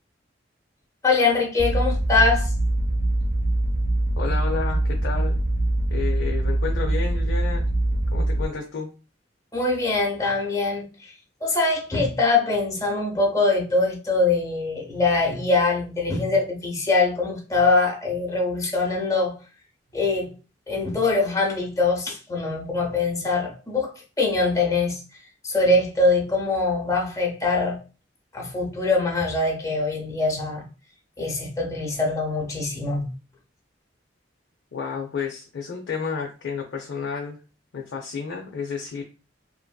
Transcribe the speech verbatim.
Hola Enrique, ¿cómo estás? Hola, hola, ¿qué tal? Eh, me encuentro bien, Juliana. ¿Cómo te encuentras tú? Muy bien también. Vos sabés que estaba pensando un poco de todo esto de la I A, la inteligencia artificial, cómo estaba eh, revolucionando eh, en todos los ámbitos, cuando me pongo a pensar. ¿Vos qué opinión tenés sobre esto de cómo va a afectar a futuro, más allá de que hoy en día ya eh, se está utilizando muchísimo? Wow, pues es un tema que en lo personal me fascina. Es decir,